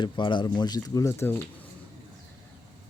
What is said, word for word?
পাড়ার মসজিদগুলোতেও